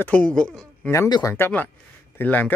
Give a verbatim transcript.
thu ngắn cái khoảng cách lại thì làm